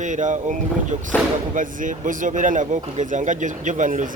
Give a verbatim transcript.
era omulungi okusinga ku bazze bozobera nabo okugeza nga Jovan